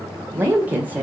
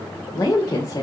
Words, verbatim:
Lampkin said